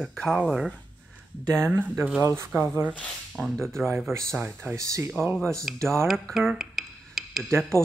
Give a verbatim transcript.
the color than the valve cover on the driver's side. I see always darker the deposit